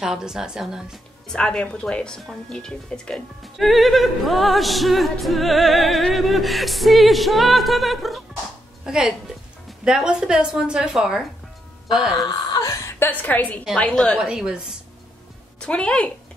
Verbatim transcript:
How does that sound nice? It's iVamp with waves on YouTube. It's good. Okay, that was the best one so far. Was. That's crazy. And like, look. What he was. twenty-eight.